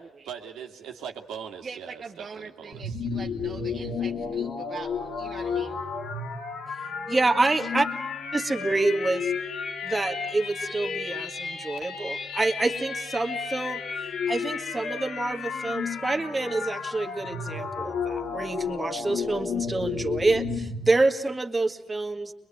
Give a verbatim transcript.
But it is, it's like a bonus. Yeah, it's yeah, like it's a bonus thing bonus. If you like know the inside scoop about, you know what I mean? Yeah, I, I disagree with that it would still be as enjoyable. I, I think some film, I think some of the Marvel films, Spider-Man is actually a good example of that, where you can watch those films and still enjoy it. There are some of those films